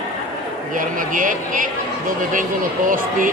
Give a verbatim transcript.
Gli armadietti dove vengono posti